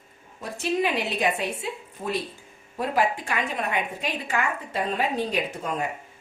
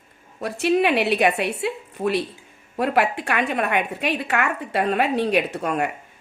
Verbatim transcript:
ஒரு சின்ன நெல்லிக்காய் சைஸு புளி, ஒரு பத்து காஞ்ச மிளகாய் எடுத்துருக்கேன். இது காரத்துக்கு தகுந்த மாதிரி நீங்கள் எடுத்துக்கோங்க.